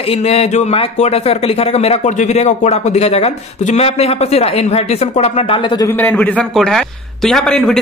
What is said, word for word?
इन जो my code ऐसे करके लिखा रहेगा, मेरा कोड जो भी रहेगा कोड आपको दिखा जाएगा। तो जो मैं अपने यहाँ पर से इन्विटेशन कोड अपना डाल लेता हूं, जो भी मेरा इन्विटेशन कोड है। तो यहाँ पर इन्विटेशन